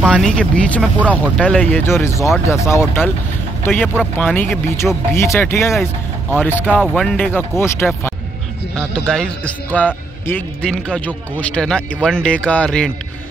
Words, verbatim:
पानी के बीच में पूरा होटल है, ये जो रिजॉर्ट जैसा होटल, तो ये पूरा पानी के बीचों बीच है, ठीक है गाइस। और इसका वन डे का कॉस्ट है। हाँ तो गाइस इसका एक दिन का जो कॉस्ट है ना, वन डे का रेंट